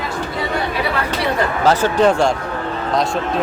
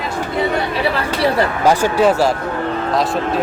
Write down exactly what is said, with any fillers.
বাষট্টি হাজার বাষট্টি